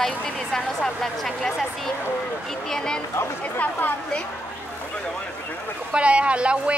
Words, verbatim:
Ahí utilizan los, las chanclas así y tienen esta parte para dejar la huella.